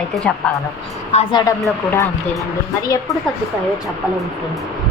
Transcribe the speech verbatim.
అయితే చెప్పగలం. ఆషాఢంలో కూడా అంతేనండి. మరి ఎప్పుడు తగ్గుతాయో చెప్పలేము ఫ్రెండ్స్.